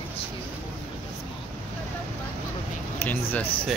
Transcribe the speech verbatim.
quinze, six.